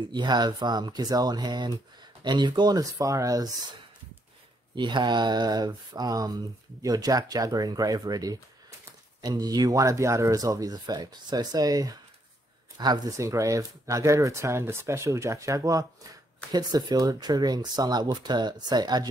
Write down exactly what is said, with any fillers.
You have um, Gazelle in hand, and you've gone as far as you have um, your Jack Jagger in grave ready, and you want to be able to resolve his effect. So say I have this engraved, and I go to return the special Jack Jaguar, hits the field, triggering Sunlight Wolf to say add